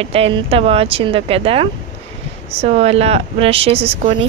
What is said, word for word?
ఎంత బాగా వచ్చిందో కదా. సో అలా బ్రష్ చేసేసుకొని